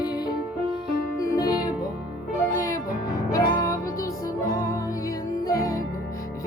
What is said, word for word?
Небо, небо, правду знає небо,